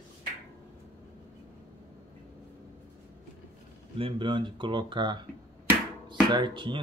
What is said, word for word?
Lembrando de colocar certinho.